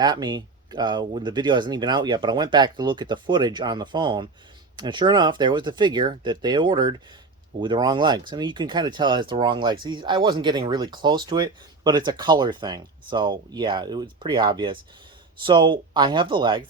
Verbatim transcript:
at me uh, when the video hasn't even out yet, but I went back to look at the footage on the phone, and sure enough, there was the figure that they ordered with the wrong legs. I mean, you can kind of tell it has the wrong legs. I wasn't getting really close to it, but it's a color thing. So, yeah, it was pretty obvious. So, I have the legs.